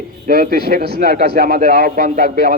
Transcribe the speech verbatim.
জননেত্রী শেখ হাসিনার কাছে আমাদের আহ্বান থাকবে।